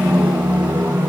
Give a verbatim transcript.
(no speech)